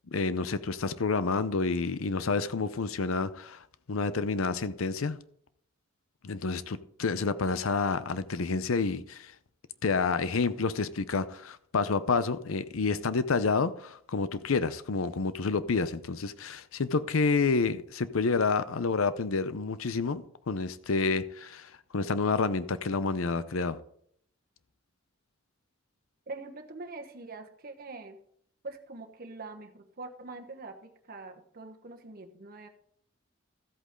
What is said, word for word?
Eh, no sé, tú estás programando y, y no sabes cómo funciona una determinada sentencia. Entonces tú te- se la pasas a, a la inteligencia y te da ejemplos, te explica paso a paso eh, y es tan detallado como tú quieras, como, como tú se lo pidas. Entonces siento que se puede llegar a, a lograr aprender muchísimo con este, con esta nueva herramienta que la humanidad ha creado. Por ejemplo, tú me decías que, pues como que la mejor forma de empezar a aplicar todos esos conocimientos nuevos